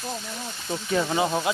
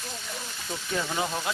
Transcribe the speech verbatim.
তো কি এখন হকা